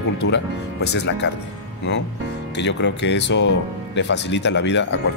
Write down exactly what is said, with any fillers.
cultura, pues es la carne, ¿no? Que yo creo que eso le facilita la vida a cualquier